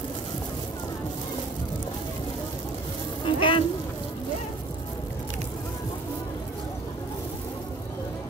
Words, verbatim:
Makan.